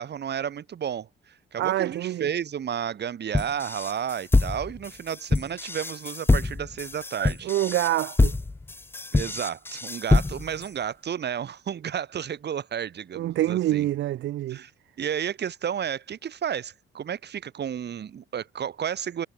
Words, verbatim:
não era muito bom. Acabou que Ah, a gente entendi. fez uma gambiarra lá e tal, e no final de semana tivemos luz a partir das seis da tarde. Um gato. Exato, um gato, mas um gato, né, um gato regular, digamos assim. Entendi, não, entendi. E aí a questão é, que que faz? Como é que fica com, eh, qual qual é a segurança